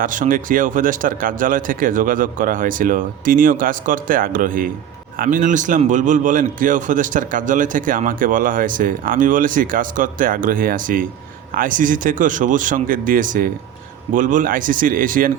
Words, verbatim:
তার সঙ্গে ক্রীড়া উপদেষ্টার কার্যালয় থেকে যোগাযোগ করা হয়েছিল, তিনিও কাজ করতে আগ্রহী। আমিনুল ইসলাম বুলবুল বলেন, ক্রীড়া উপদেষ্টার কার্যালয় থেকে আমাকে বলা হয়েছে, আমি বলেছি কাজ করতে আগ্রহী আছি। আইসিসি থেকেও সবুজ সংকেত দিয়েছে। বুলবুল আইসিসির এশিয়ান